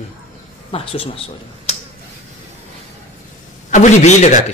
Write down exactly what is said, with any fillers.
महसूस महसूस अब बोली भी लगा के